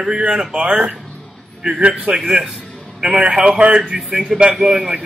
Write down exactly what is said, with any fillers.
Whenever you're on a bar, your grip's like this. No matter how hard you think about going like